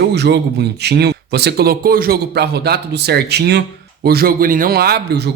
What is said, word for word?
o jogo bonitinho, você colocou o jogo para rodar tudo certinho, o jogo ele não abre, o jogo